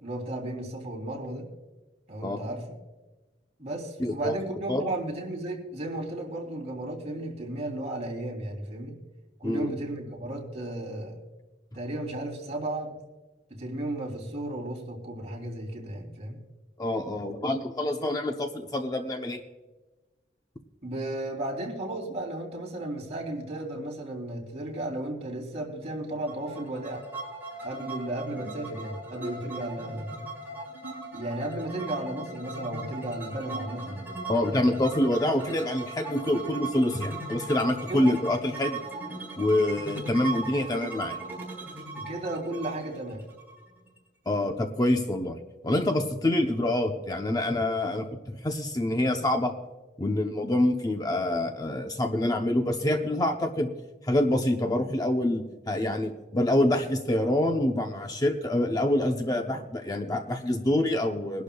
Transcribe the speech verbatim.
اللي هو بتاع بين الصفا والمروه ده، لو انت اه. عارفه. بس وبعدين كل يوم طبعا بترمي زي زي ما قلت لك برضو الجمرات، فاهمني، بترميها اللي هو على ايام يعني، فاهمني. كل يوم امم. بترمي الجمرات، آه، تقريبا مش عارف سبعة، بترميهم في الصورة والوسطى والكبرى، حاجة زي كده يعني، فاهم. اه اه. وبعد ما نخلص بقى ونعمل طواف الافاضه ده بنعمل ايه؟ ب- بعدين خلاص بقى، لو انت مثلا مستعجل تقدر مثلا ترجع، لو انت لسه بتعمل طبعا طواف الوداع قبل قبل ما تسافر يعني، قبل ما ترجع ل- يعني قبل ما ترجع على مصر مثلا، او ترجع البلد عامة يعني. اه، بتعمل طواف الوداع وكده يبقى الحج كله كله خلص يعني، خلاص كده عملت كل كده اجراءات الحج وتمام والدنيا تمام معاك. كده كل حاجة تمام. اه طب كويس والله. والله انت بسطت لي الاجراءات يعني، انا انا انا كنت حاسس ان هي صعبه وان الموضوع ممكن يبقى آه، صعب ان انا اعمله، بس هي كلها اعتقد حاجات بسيطه. بروح الاول ه- يعني بقى الاول بحجز طيران وبقى مع الشركه، آه، الاول قصدي بقى بح يعني بحجز دوري او